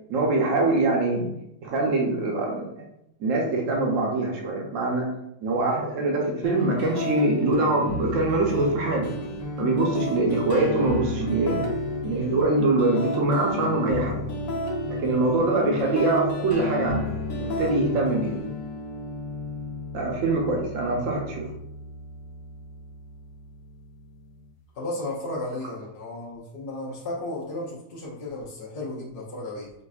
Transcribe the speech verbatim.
ان هو بيحاول يعني يخلي ال- ال- الناس تهتم ببعضيها شويه، بمعنى ان هو احمد حلمي ده في الفيلم ما كانش له دعوه ب- كان ملوش غير في حاله، ما بيبصش لاخواته، ما بيبصش ل- لوالده لوالدته، ما يعرفش عنهم اي حاجه. لكن الموضوع ده بقى بيخليه يعرف كل حاجه عنه، وبالتالي يهتم بيه. لا فيلم كويس، انا انصحك تشوفه. خلاص انا هتفرج عليه. يعني هو الفيلم انا مش فاكره تقريبا، ما شفتوش قبل كده، بس حلو جدا اتفرج عليه.